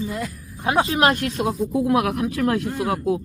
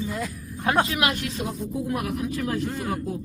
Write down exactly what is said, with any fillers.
네. 감칠맛이 있어갖고 고구마가 감칠맛이 있어갖고